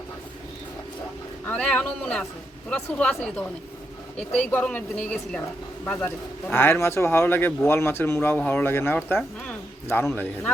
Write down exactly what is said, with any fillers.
আমার এখনো মনে আছে, তোরা ছোট আসলি তখন, এতে এই গরমের দিনে গেছিলাম বাজারে। আয়ের মাছও ভালো লাগে, বোয়াল মাছের মুড়াও ভালো লাগে না? ওটা দারুণ লাগে।